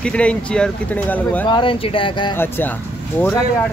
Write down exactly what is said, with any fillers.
कितने इंची और कितने का लगवा है? बारह इंची टैग है। अच्छा, और